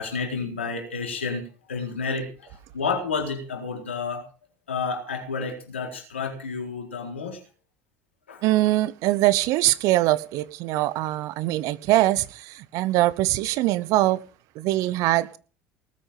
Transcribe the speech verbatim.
Fascinating by ancient engineering. What was it about the uh, aqueduct that struck you the most? Mm, the sheer scale of it, you know, uh, I mean, I guess, and the precision involved, they had.